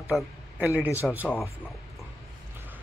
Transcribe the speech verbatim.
L E D is also off now.